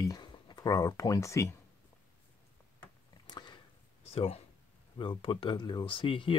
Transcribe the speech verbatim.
for our point C. So we'll put a little C here.